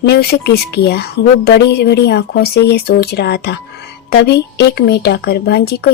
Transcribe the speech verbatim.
ने उसे किस किया। वो बड़ी बड़ी आंखों से ये सोच रहा था। तभी एक मेट आकर भांजी को